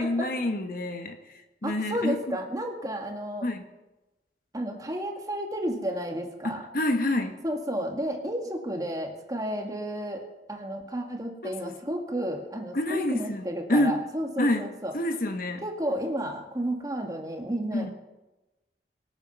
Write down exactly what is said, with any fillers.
いないんで、あ、そうですね。か。なんか、あの、はい。あの、解約されてるじゃないですあ、か。はいはい。そうそう。で、飲食で使える、あの、カードって今すごく、あの、少なくないです。なってるから、うん。そうそうはい。そうそう。そうですよね。結構今、このカードにみんなうん。